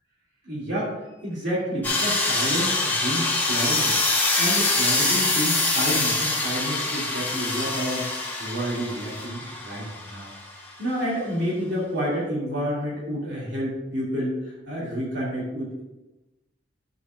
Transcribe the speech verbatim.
Yeah, exactly. Because silence brings clarity, and the clarity brings silence. And silence is exactly what our world is lacking right now. You know, and maybe the quieter environment would uh, help people uh, reconnect with